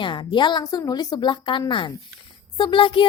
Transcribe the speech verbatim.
Dia langsung nulis sebelah kanan. Sebelah kiri